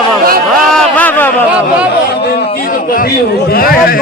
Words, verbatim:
वाह वाह वाह वाह वाह।